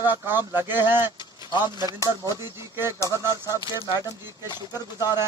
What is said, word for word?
का काम लगे हैं। हम नरेंद्र मोदी जी के, गवर्नर साहब के, मैडम जी के शुक्रगुजार हैं।